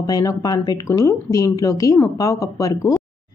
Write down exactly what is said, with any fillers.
పైన ఒక పాన్ పెట్టుకుని దీంట్లోకి ముప్పావు కప్ వరకు